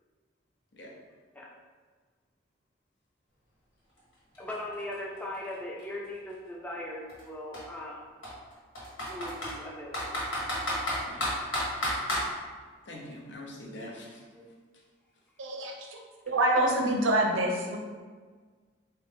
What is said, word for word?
Yeah. Yeah. But on the other side of it, your deepest desires will, um, will be of it. Thank you. I received that. So I also need to add this.